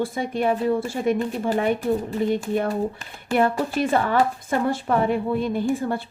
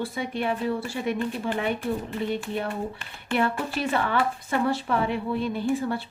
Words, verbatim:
भरोसा किया भी हो तो शायद इन्हीं की भलाई के लिए किया हो, या कुछ चीज़ आप समझ पा रहे हो ये नहीं समझ